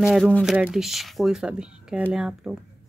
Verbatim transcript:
Maroon reddish कोई सा भी कह लें आप लोग।